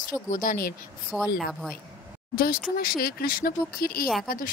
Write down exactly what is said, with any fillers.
গোদানের ফল লাভ হয়। জ্যৈষ্ঠ মাসে কৃষ্ণপক্ষের এই একাদশী